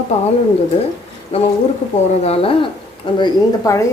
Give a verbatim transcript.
பாலுங்கிறது நம்ம ஊருக்கு போகிறதால அந்த இந்த பழைய